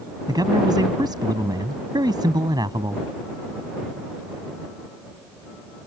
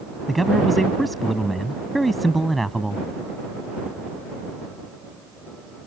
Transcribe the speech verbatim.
The governor was a brisk little man, very simple and affable.